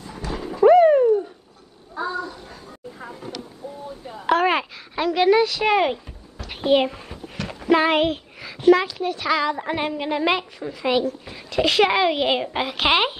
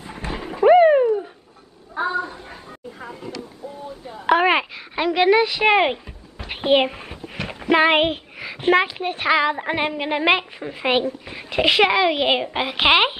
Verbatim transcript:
Woo! Oh, we have some order. Alright, I'm gonna show you my magnet tiles and I'm gonna make something to show you, okay?